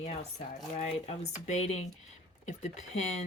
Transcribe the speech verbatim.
outside, right? I was debating if the pin